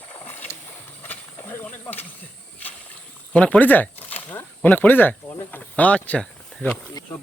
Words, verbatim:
অনেক পড়ে যায়, অনেক পড়ে যায়। আচ্ছা